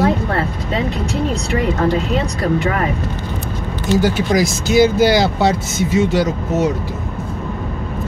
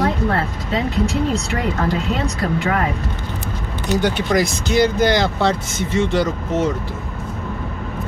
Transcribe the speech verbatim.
Right left, then continue straight onto Hanscom Drive. Indo aqui para a esquerda é a parte civil do aeroporto.